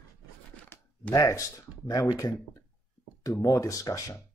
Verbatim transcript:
Next, then we can do more discussion.